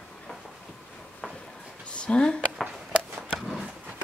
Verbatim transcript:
Ça.